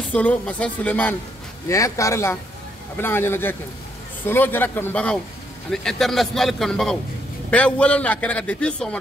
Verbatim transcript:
Solo Massa Suleiman ya karla abila nganya na jeke solo jara kan bagaw ani international kan bagaw be wala la kera depuis so